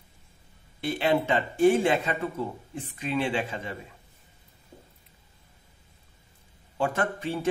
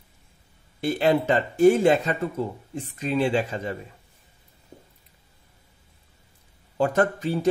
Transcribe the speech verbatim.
এই এন্টার এই লেখাটুকু স্ক্রিনে দেখা যাবে, অর্থাৎ প্রিন্টে